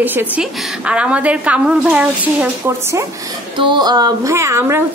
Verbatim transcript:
এসেছি আর আমাদের কামরুল ভাইয়া হচ্ছে হেল্প করছে। তো ভাইয়া আমরা